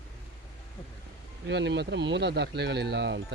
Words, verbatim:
ಇವಾಗ ನಿಮ್ಮ ಹತ್ರ ಮೂಲ ದಾಖಲೆಗಳಿಲ್ಲ ಅಂತ